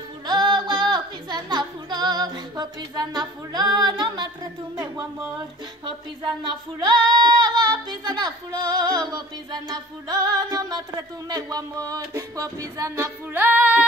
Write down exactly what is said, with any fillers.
Fulô, oh, pisa na fulô, oh, pisa na fulô, não maltrata o meu amor. Oh, pisa na fulô, oh, pisa na fulô, oh, pisa na fulô, não maltrata o meu amor. Oh, pisa na fulô.